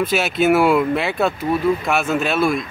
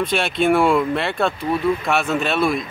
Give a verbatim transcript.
Vamos chegar aqui no Mercatudo, Casa André Luiz.